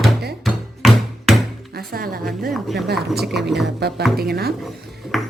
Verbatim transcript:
மசாலா வந்து ரொம்ப அரைச்சிக்க வேண்டியது. அப்போ பார்த்தீங்கன்னா